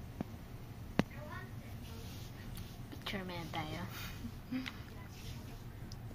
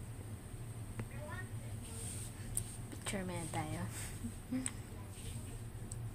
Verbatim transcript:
Picture muna tayo.